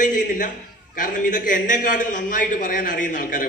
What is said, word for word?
ചെയ്യുന്നില്ല, കാരണം ഇതൊക്കെ എന്നെക്കാളും നന്നായിട്ട് പറയാൻ അറിയുന്ന ആൾക്കാരെ